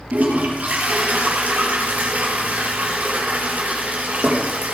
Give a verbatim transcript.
(no speech)